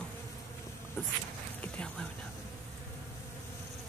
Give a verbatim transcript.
Let's get down low enough.